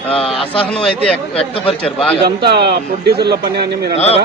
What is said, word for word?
అసహనం అయితే వ్యక్తపరిచారు. బాగా ఇదంతా ప్రొడ్యూసర్ల పని అని మీరు